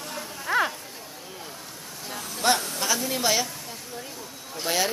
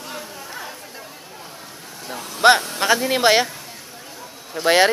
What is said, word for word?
Mbak, makan sini Mbak ya. Saya bayarin.